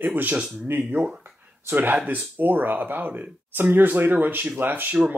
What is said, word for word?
It was just New York. So it had this aura about it. Some years later, when she left, she remarked,